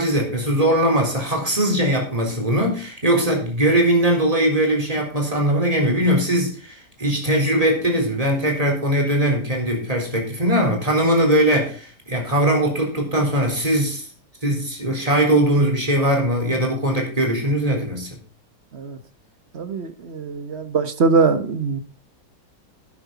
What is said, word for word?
etmesi, zorlaması, haksızca yapması bunu. Yoksa görevinden dolayı böyle bir şey yapması anlamına gelmiyor. Bilmiyorum siz hiç tecrübe ettiniz mi? Ben tekrar konuya dönerim kendi perspektifimden ama tanımını böyle yani kavram oturttuktan sonra siz siz şahit olduğunuz bir şey var mı? Ya da bu konudaki görüşünüz nedir mesela? Evet. Tabii yani başta da